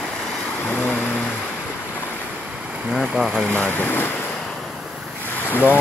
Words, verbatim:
Uh, napakakalmado. Long